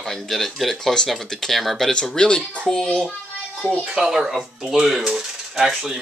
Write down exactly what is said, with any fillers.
if I can get it get it close enough with the camera, but it's a really cool cool color of blue. Actually,